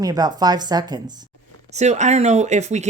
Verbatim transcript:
me about five seconds. So I don't know if we can